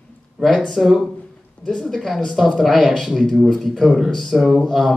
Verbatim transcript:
right? So this is the kind of stuff that I actually do with decoders. So um,